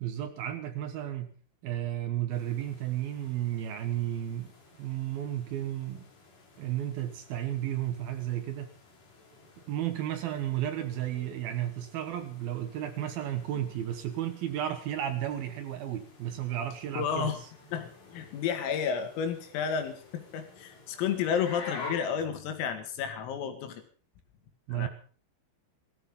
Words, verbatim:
بالظبط. عندك مثلا آه، مدربين تانيين يعني ممكن ان انت تستعين بيهم في حاجة زي كده. ممكن مثلا مدرب زي، يعني هتستغرب لو قلت لك مثلا كونتي، بس كونتي بيعرف يلعب دوري حلو قوي بس ما بيعرفش يلعب واو. كاس. دي حقيقة كنت فعلا. بس كنت بقاله فترة كبيرة قوي مختفي عن الساحة هو وتوخيل.